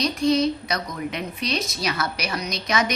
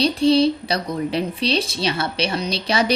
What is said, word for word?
ये थे the golden fish. यहाँ पे हमने क्या